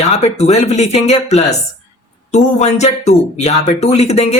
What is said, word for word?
यहाँ पे ट्वेल्व लिखेंगे plus two one J to, यहाँ पे टू लिख देंगे